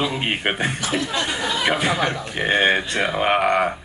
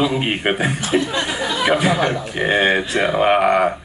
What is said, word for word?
Unghi, perché cioè,